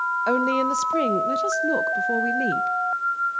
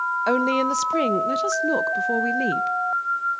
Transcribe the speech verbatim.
Only in the spring let us look before we leap."